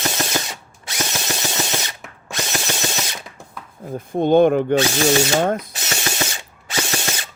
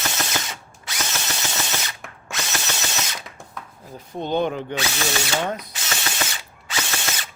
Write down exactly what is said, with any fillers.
And the full auto goes really nice.